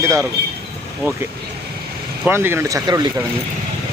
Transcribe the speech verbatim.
தான் இருக்கும். ஓகே, குழந்தைக்கு ரெண்டு சக்கரவள்ளி கிழங்கு